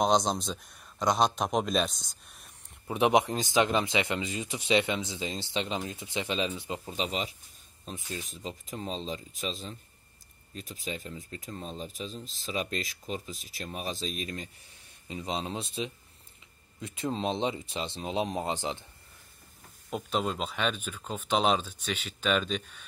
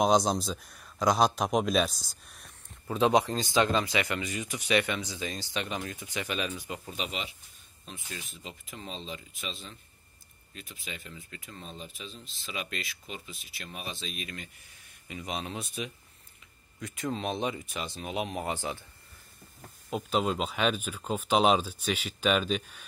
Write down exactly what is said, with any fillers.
mağazamızı rahat tapa bilərsiniz. Burada bax Instagram səhifəmiz, YouTube səhifəmizi də, Instagram, YouTube səhifələrimiz bax burada var. Onu sürürsünüz. Bax bütün mallar üç yazın. YouTube səhifəmiz bütün mallar üç yazın. Sıra beş, korpus iki, mağaza iyirmi ünvanımızdır. Bütün mallar üç yazın olan mağazadır. Optavoy bax hər cür koftalardır, çeşidlərdir.